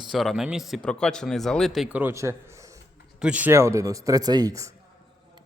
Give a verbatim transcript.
Все, на місці, прокачаний, залитий, коротше. Тут ще один ось, три це ікс.